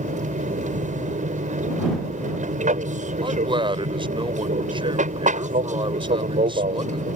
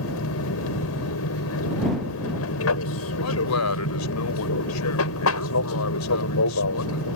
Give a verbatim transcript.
I'm glad it is no one to share. It's not, it's not a mobile.